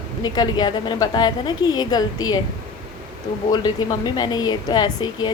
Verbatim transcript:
निकल गया था। मैंने बताया था ना कि ये गलती है, तो बोल रही थी मम्मी मैंने ये तो ऐसे ही किया,